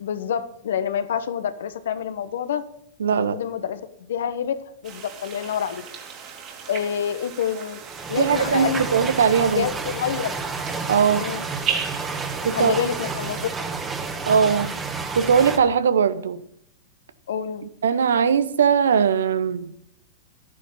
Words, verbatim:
بالظبط، لان ما ينفعش مدرسه تعمل الموضوع ده، لا المفروض لا المدرسه تديها هيبتها. بالظبط، الله ينور عليك. ايه إيه تاني؟ في حاجه كمان كنت اقول لك عليها برضه. اه كنت اه كنت اقول لك على حاجه برضه. قولي. انا عايزه